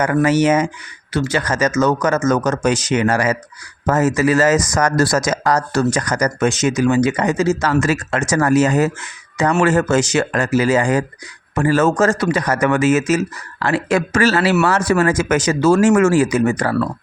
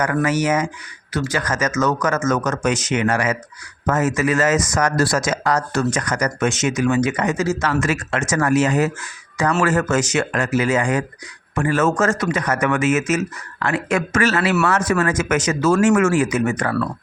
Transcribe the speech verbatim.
कारण नाही आहे. तुमच्या खात्यात लवकरात लवकर पैसे येणार आहेत. पहा इथं लिहिलं आहे सात दिवसाच्या आत तुमच्या खात्यात पैसे येतील. म्हणजे काहीतरी तांत्रिक अडचण आली आहे, त्यामुळे हे पैसे अडकलेले आहेत. पण हे लवकरच तुमच्या खात्यामध्ये येतील आणि एप्रिल आणि मार्च महिन्याचे पैसे दोन्ही मिळून येतील मित्रांनो.